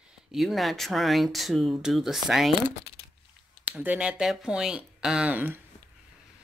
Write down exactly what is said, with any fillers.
you're not trying to do the same, then at that point, um,